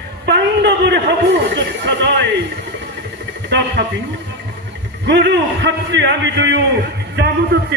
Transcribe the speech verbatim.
পাণ্ডবরে হব যদি সদায় তথাপি গুরু খাত্রে আমি দুয়ো যামত